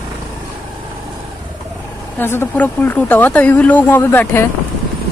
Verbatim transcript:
ऐसा तो पूरा पुल टूटा हुआ, तभी भी लोग वहां पे बैठे हैं।